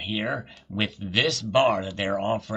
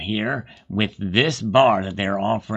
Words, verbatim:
here with this bar that they're offering